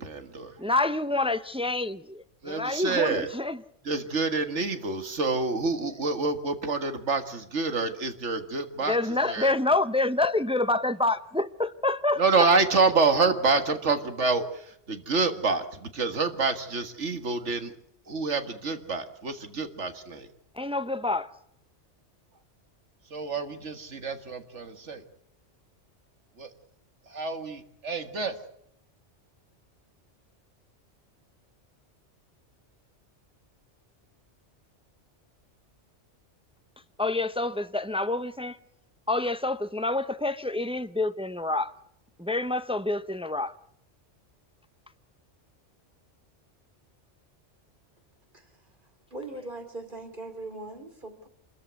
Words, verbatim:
Now you want to change it. Let me say there's good and evil. So, who, what, what, what part of the box is good, or is there a good box? There's no, there? there's no, there's nothing good about that box. no, no, I ain't talking about her box. I'm talking about the good box, because her box is just evil. Then who have the good box? What's the good box name? Ain't no good box. So are we just see? That's what I'm trying to say. What? How we? Hey, Beth. Oh yeah, Sophus. That now what were we saying? Oh yeah, Sophus. When I went to Petra, it is built in the rock. Very much so built in the rock. We would like to thank everyone for